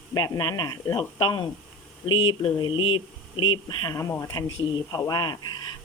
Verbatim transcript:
แบบนั้นอ่ะเราต้องรีบเลยรีบรีบหาหมอทันทีเพราะว่า